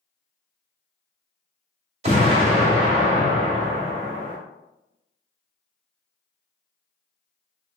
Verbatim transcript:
(no speech)